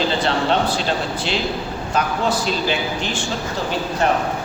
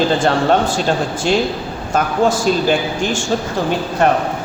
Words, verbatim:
যেটা জানলাম সেটা হচ্ছে তাকওয়াশীল ব্যক্তি সত্য মিথ্যা